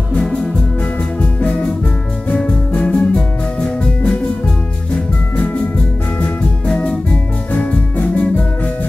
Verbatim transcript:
(no speech)